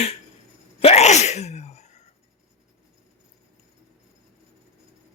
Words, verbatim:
(no speech)